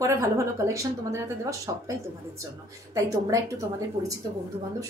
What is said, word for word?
পরে ভালো ভালো কালেকশন তোমাদের হাতে দেওয়া সবটাই তোমাদের জন্য। তাই তোমরা একটু তোমাদের পরিচিত বন্ধু বান্ধব